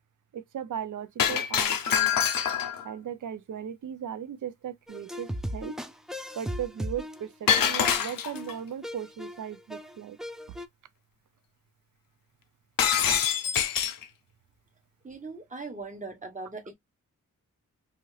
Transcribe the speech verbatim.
It's a biological arms race, and the casualties aren't just the creative's health, but the viewer's perception of what a normal portion size looks like. You know, I wonder about the